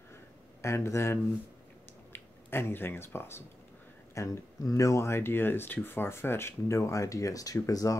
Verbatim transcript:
and then anything is possible. And no idea is too far-fetched, no idea is too bizarre.